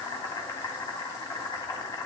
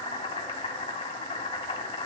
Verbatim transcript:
(no speech)